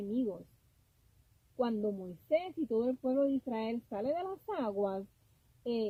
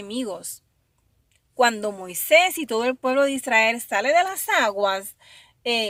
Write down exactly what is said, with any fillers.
enemigos. Cuando Moisés y todo el pueblo de Israel sale de las aguas, eh,